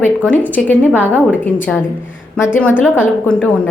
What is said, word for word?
పెట్టుకొని చికెన్ని బాగా ఉడికించాలి. మధ్య మధ్యలో కలుపుకుంటూ ఉండాలి.